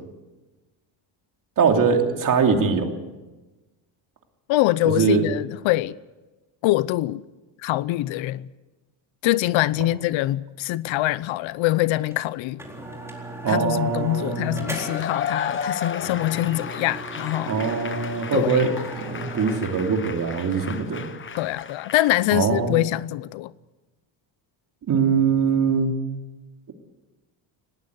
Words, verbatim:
但我觉得差异一定有，因为我觉得就我是一是个会过度考虑的人，就尽管今天这个人是台湾人好了，我也会在那边考虑他做什么工作，他有什么嗜好，他他身边生活圈怎么样，然后哦，会不会对彼此合不合啊，或者什么的？对啊对啊，但男生是不会哦，想这么多。嗯，